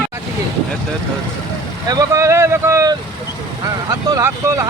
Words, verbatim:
এ বকল এ বকল হাত তোল হাত তোল।